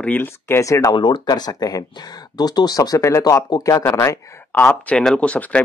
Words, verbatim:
Reels कैसे download कर सकते हैं। दोस्तों सबसे पहले तो आपको क्या करना है, आप चैनल को सब्सक्राइब